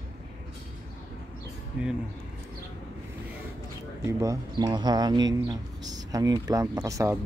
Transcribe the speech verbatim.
Ayan, diba? Mga hanging hanging plant nakasabi.